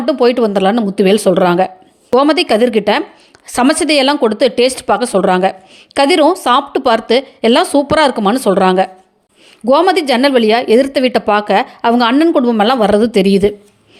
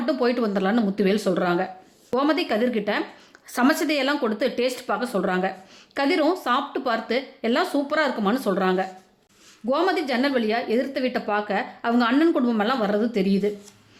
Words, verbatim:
மட்டும் போயிட்டு வந்துடலான்னு முத்துவேல் சொல்கிறாங்க. கோமதி கதிர்கிட்ட சமைச்சதையெல்லாம் கொடுத்து டேஸ்ட் பார்க்க சொல்கிறாங்க. கதிரும் சாப்பிட்டு பார்த்து எல்லாம் சூப்பராக இருக்குமான்னு சொல்கிறாங்க. கோமதி ஜன்னல் வழியாக எதிர்த்த வீட்டை பார்க்க அவங்க அண்ணன் குடும்பமெல்லாம் வர்றது தெரியுது.